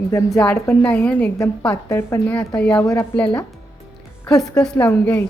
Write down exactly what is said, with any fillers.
एकदम जाड पण नाही आणि एकदम पातळ पण नाही. आता यावर आपल्याला खसखस लावून घ्यायची.